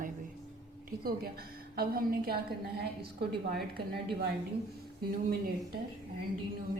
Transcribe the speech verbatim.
हुए। ठीक हो गया। अब हमने क्या करना है, इसको डिवाइड करना है, डिवाइडिंग न्यूमिनेटर एंड डिनोमिनेटर